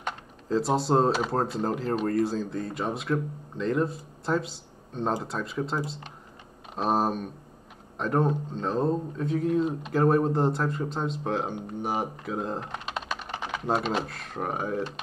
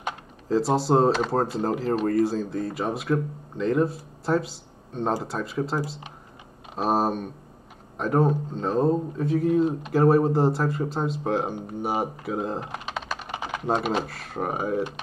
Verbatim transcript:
It's also important to note here we're using the JavaScript native types, not the TypeScript types. Um, I don't know if you can use, get away with the TypeScript types, but I'm not gonna I'm not gonna try it